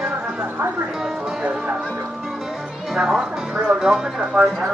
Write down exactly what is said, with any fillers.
Now on the trail, you're also going to find